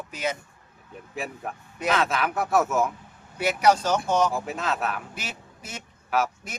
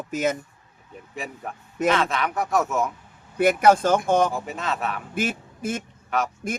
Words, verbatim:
เปลี่ยนเปลี่ยนเปลี่ยนกับห้าสามก็เก้าสองเปลี่ยนเก้าสองออกออกเป็นห้าสามดีดดีดครับดี